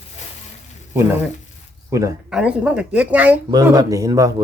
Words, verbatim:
พุ่นน่ะพุ่นน่ะอันนี้สิมันก็เกล็ดไงเบิ่งแบบนี้เห็นบ่